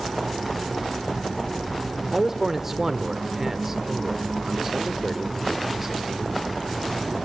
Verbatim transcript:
I was born in Swanborg, Hants, England, on December thirtieth, nineteen sixty-nine.